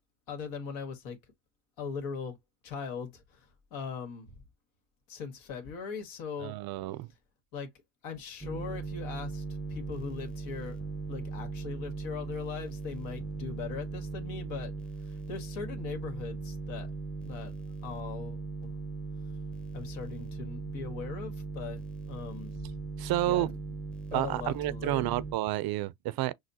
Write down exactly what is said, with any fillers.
other than when I was like a literal child, um, since February. So, oh. like, I'm sure if you asked people who lived here, like actually lived here all their lives, they might do better at this than me. But there's certain neighborhoods that that I'll I'm starting to be aware of. But um, so yeah, uh, I'm gonna throw learn. an oddball at you. If I